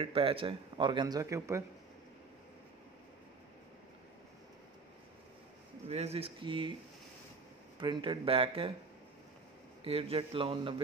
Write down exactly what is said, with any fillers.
Patch है organza के ऊपर। वेज इसकी प्रिंटेड बैक है, एयरजेट लॉन नब्बे